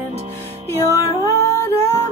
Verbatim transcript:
You're